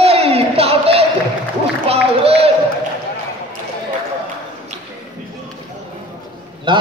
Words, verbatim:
tahanan os padres.